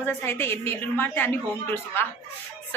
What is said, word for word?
అయితే ఎన్ని ఇల్లు మారితే అన్ని హోమ్ టూర్స్ వా. సో